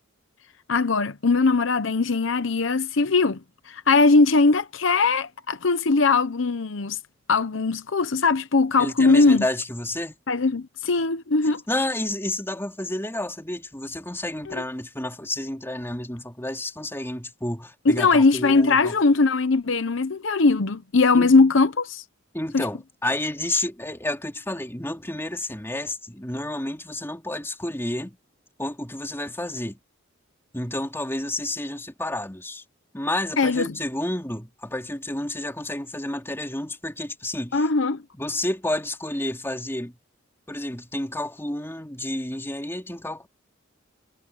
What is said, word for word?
Agora, o meu namorado é engenharia civil. Aí a gente ainda quer conciliar alguns, alguns cursos, sabe? Tipo, o Ele tem cálculo a mesma um. idade que você? Faz- Sim, uhum. Não, isso, isso dá pra fazer legal, sabia? Tipo, você consegue entrar, né, tipo, na, fa- vocês entrarem na mesma faculdade, vocês conseguem, tipo, pegar Então, a gente vai cálculo um, entrar cálculo... junto na U N B, no mesmo período. E é o mesmo campus? Só, tipo, Então, aí existe, é, é o que eu te falei, no primeiro semestre, normalmente você não pode escolher o, o que você vai fazer. Então, talvez vocês sejam separados. Mas, a é partir do justo. segundo, a partir do segundo, vocês já conseguem fazer matéria juntos, porque, tipo assim, Aham. você pode escolher fazer, por exemplo, tem cálculo um de engenharia e tem cálculo